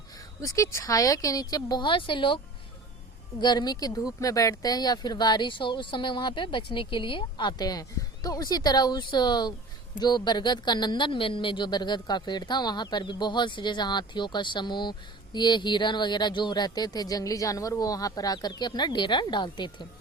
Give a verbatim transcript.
उसकी छाया के नीचे बहुत से लोग गर्मी की धूप में बैठते हैं या फिर बारिश हो उस समय वहाँ पे बचने के लिए आते हैं। तो उसी तरह उस जो बरगद का नंदन वन में जो बरगद का पेड़ था वहाँ पर भी बहुत से जैसे हाथियों का समूह, ये हिरन वगैरह जो रहते थे जंगली जानवर, वो वहाँ पर आकर के अपना डेरा डालते थे।